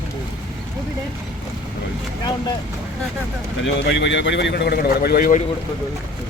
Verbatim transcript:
വഴി വഴി വഴി വഴി വഴി കൊണ്ട് കൊണ്ട് വഴി വഴി വഴി